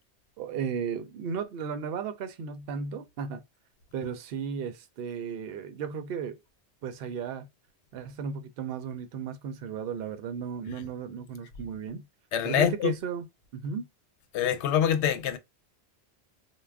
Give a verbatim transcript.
Eh, no, lo nevado casi no tanto, pero sí, este, yo creo que pues allá va a estar un poquito más bonito, más conservado, la verdad no, no, no, no conozco muy bien. Pero fíjate que Ernesto, eso, ujú, eh, discúlpame que te, que